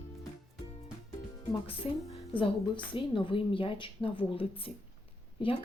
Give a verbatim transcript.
Максим загубив свій новий м'яч на вулиці. Як